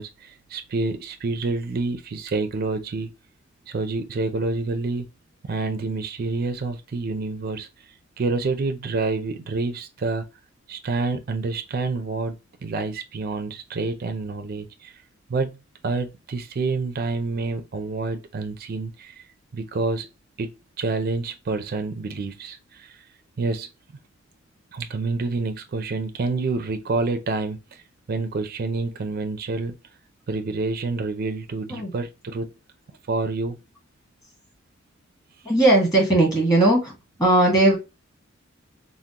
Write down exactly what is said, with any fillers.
spi- spiritually, psychology, psychi- psychologically, and the mysterious of the universe. Curiosity drive, drives the stand understand what lies beyond straight and knowledge, but at the same time may avoid unseen because it challenge person beliefs. Yes, coming to the next question, can you recall a time when questioning conventional preparation revealed to deeper truth for you? Yes, definitely. You know, uh, there